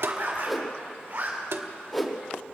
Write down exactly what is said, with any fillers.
(no speech)